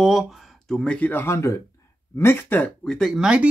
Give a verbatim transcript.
to make it one hundred. Next step, we take ninety